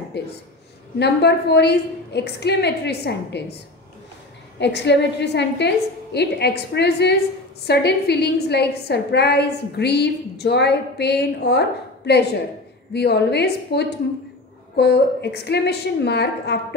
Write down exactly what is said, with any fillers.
sentence. Number four is exclamatory sentence. Exclamatory sentence, it expresses sudden feelings like surprise, grief, joy, pain or pleasure. We always put exclamation mark after